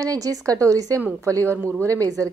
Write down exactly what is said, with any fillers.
मैंने जिस कटोरी से मूंगफली और मुरमुरे मेजर